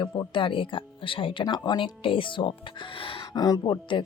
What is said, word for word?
পরতে। আর এই শাড়িটা না অনেকটাই সফট পরতে,